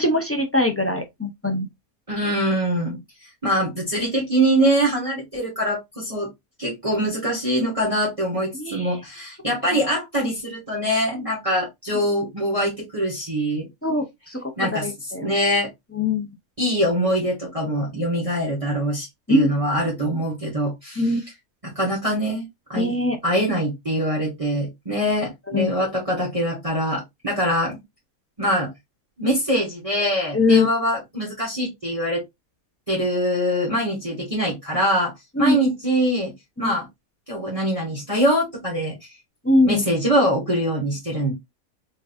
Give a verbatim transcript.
私も知りたいぐらい、本当に。うーん。まあ、物理的にね、離れてるからこそ結構難しいのかなって思いつつも、やっぱり会ったりするとね、なんか情も湧いてくるし、そう、すごくなんか大事だよ。ね、うん。いい思い出とかも蘇るだろうしっていうのはあると思うけど、なかなかね、会いね会えないって言われて、ね、え、う電ん、話とかだけだから、だから、まあ、メッセージでう電ん、話は難しいって言われてる、毎日できないから、う毎ん、日、まあ、今日何々したよとかでうメッん、セージは送るようにしてるん